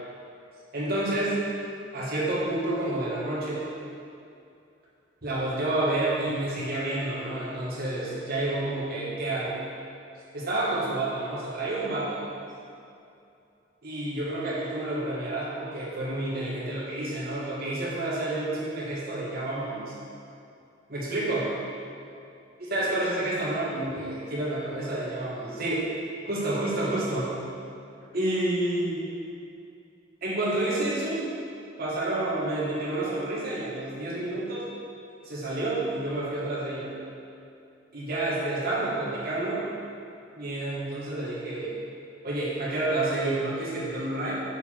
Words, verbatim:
Entonces, a cierto punto como de la noche, la volteo a ver y me seguía viendo, ¿no? Entonces, ya llegó como que, ¿qué hago? Estaba con su vato, ¿no? O sea, traía un vato y yo creo que aquí tú me lo premiarás porque fue muy inteligente lo que hice, ¿no? Lo que hice fue hacerle un simple gesto de ya vámonos. ¿Me explico? ¿Y sabes cuál es ese gesto, no? Como que giras la cabeza de ya vámonos. Sí, justo, justo, justo. Y en cuanto hice eso, pasaron, me, me tiró una sonrisa y a los diez minutos se salió y yo me fui atrás de ella. Y ya este, estábamos platicando y entonces le dije, oye, ¿a qué hora le vas a ir? ¿No quieres que te dé un ride?